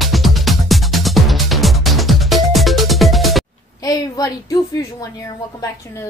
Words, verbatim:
Hey everybody, Dofusion one here, and welcome back to another